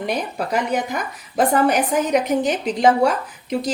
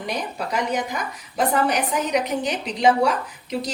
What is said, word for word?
ने पका लिया था। बस हम ऐसा ही रखेंगे पिघला हुआ, क्योंकि